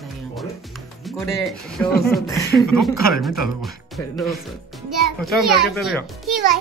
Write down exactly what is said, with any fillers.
これろうそく。どっから見たのこれ。これろうそく。ちゃんと開けてるよ。